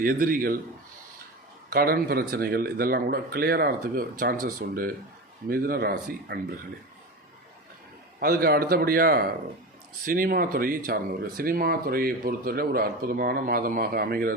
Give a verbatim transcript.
எதிரிகள், கடன் பிரச்சனைகள் இதெல்லாம் கூட கிளியர் ஆகிறதுக்கு சான்சஸ் உண்டு மிதுன ராசி அன்பர்களே. அதுக்கு அடுத்தபடியாக சினிமா துறையை சார்ந்தவர்கள். சினிமா துறையை பொறுத்தவரை ஒரு அற்புதமான மாதமாக அமைகிறது.